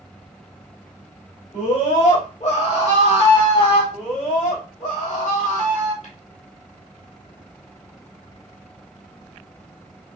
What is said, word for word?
(no speech)